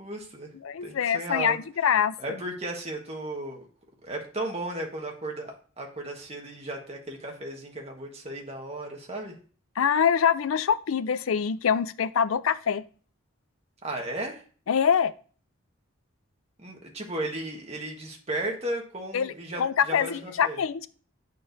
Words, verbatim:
Pois é, sonhar de graça. É porque assim, eu tô. É tão bom, né, quando acorda, acordar cedo e já ter aquele cafezinho que acabou de sair da hora, sabe? Ah, eu já vi no Shopee desse aí, que é um despertador café. Ah, é? É, Hum, Tipo, ele, ele desperta com ele e já, com um já vai no cafezinho já café. quente.